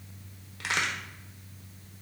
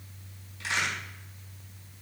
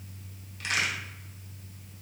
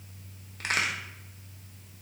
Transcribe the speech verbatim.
(no speech)